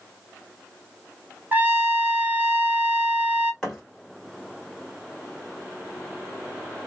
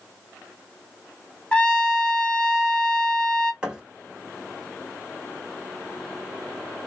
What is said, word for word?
(no speech)